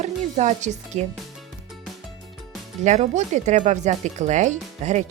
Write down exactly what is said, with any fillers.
гарні зачіски. Для роботи треба взяти клей, гречку,